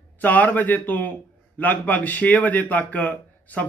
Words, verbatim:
चार बजे तो लगभग छे बजे तक